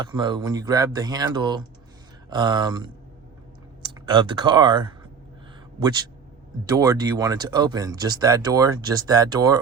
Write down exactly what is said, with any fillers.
mode, when you grab the handle um, of the car, which door do you want it to open? Just that door? Just that door?